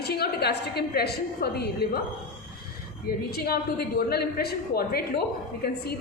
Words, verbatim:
Reaching out to gastric impression for the liver. We are reaching out to the duodenal impression, quadrate lobe. We can see